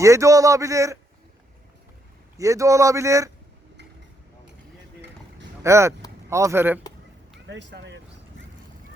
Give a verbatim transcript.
yedi olabilir. yedi olabilir. Evet. Aferin. beş tane gelir.